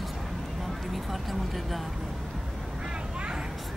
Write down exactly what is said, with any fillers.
Am primit foarte multe daruri.